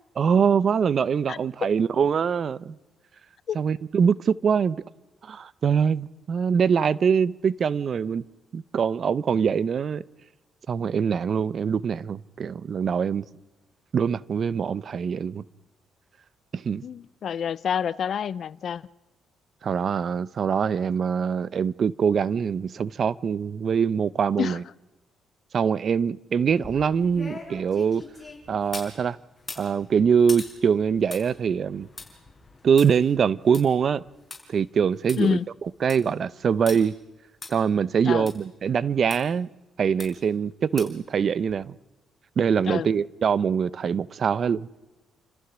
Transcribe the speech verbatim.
Ồ, má lần đầu em gặp ông thầy luôn á. Xong em cứ bức xúc quá, em kiểu, trời ơi, má, deadline tới tới chân rồi mình còn ổng còn dậy nữa. Xong rồi em nạn luôn, em đúng nạn luôn, kiểu lần đầu em đối mặt với một ông thầy vậy luôn. Rồi rồi sao, rồi sau đó em làm sao? Sau đó à, sau đó thì em ờ, em cứ cố gắng em sống sót với môn qua môn này. Xong rồi em em ghét ổng lắm, kiểu ờ, sao ta. Ờ, kiểu như trường em dạy á, thì ừm, cứ đến gần cuối môn á thì trường sẽ gửi Ừ. cho một cái gọi là survey, xong rồi mình sẽ vô Ờ. mình sẽ đánh giá thầy này xem chất lượng thầy dạy như nào. Đây là lần đầu Ừ. tiên em cho một người thầy một sao hết luôn.